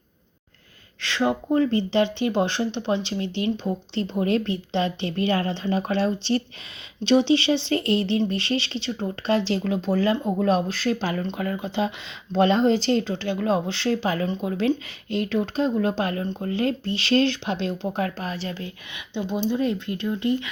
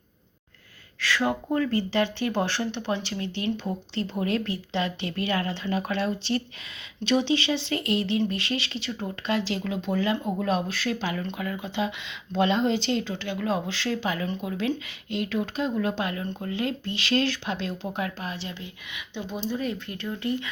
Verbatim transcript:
সকল বিদ্যার্থীর বসন্ত পঞ্চমীর দিন ভক্তি ভরে বিদ্যার দেবীর আরাধনা করা উচিত। জ্যোতিষশাস্ত্রে এই দিন বিশেষ কিছু টোটকা যেগুলো বললাম ওগুলো অবশ্যই পালন করার কথা বলা হয়েছে। এই টোটকাগুলো অবশ্যই পালন করবেন। এই টোটকাগুলো পালন করলে বিশেষভাবে উপকার পাওয়া যাবে। তো বন্ধুরা, এই ভিডিওটি